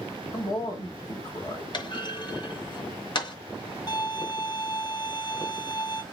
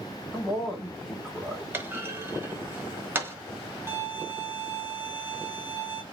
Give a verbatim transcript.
Come on.